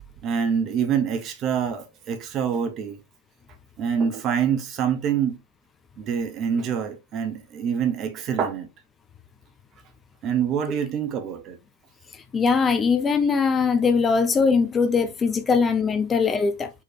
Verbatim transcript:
and even extra extra O T, and find something they enjoy and even excel in it. And what do you think about it? Yeah, even uh, they will also improve their physical and mental health.